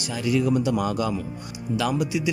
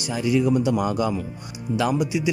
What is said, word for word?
ശാരീരിക ബന്ധമാകാമോ? ദാമ്പത്യത്തിൽ